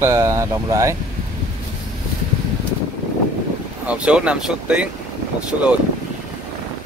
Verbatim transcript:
là rộng rãi. Hộp số năm số tiến, một số lùi.